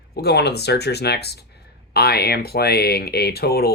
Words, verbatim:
We'll go on to the searchers next. I am playing a total